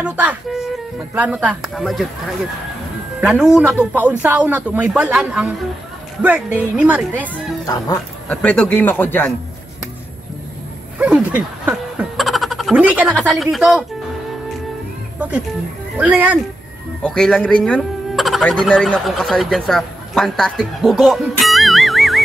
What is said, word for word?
Plano ta. Magplano ta. Tama jud, kana jud. Plano na to paunsaon na to may balan ang birthday ni Marites. Tama. At preto game ako diyan. Hindi ka nakasali dito. Bakit? Wala na yan. Okay lang rin yun. Pwede na rin akong kasali dyan sa Fantastic Bugo.